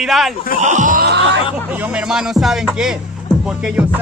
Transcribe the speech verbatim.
Vidal. Ellos, mi hermano, ¿saben qué? Porque ellos saben.